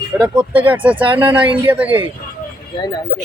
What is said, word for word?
এটা কোথা থেকে আসছে? চায়না না ইন্ডিয়া থেকে?